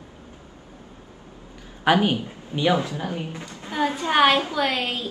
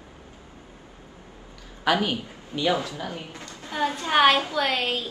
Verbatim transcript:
Ani, 你要我去哪里？呃，才会